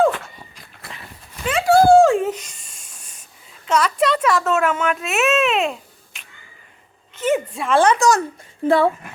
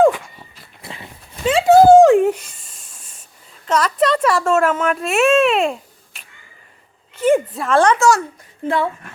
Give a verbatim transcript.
কাঁচা চাদর আমার রে, কি জ্বালাতন। দাও